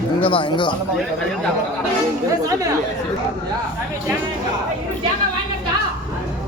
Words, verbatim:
இங்கே தான் இங்கே தான்